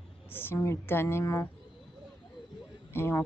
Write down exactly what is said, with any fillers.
simultanément et en